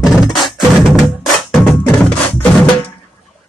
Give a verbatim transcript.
(no speech)